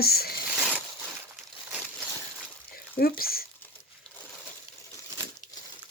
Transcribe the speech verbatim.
Oops.